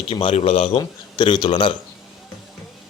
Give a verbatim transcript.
மாறியுள்ளதாகவும் தெரிவித்துள்ளனர்.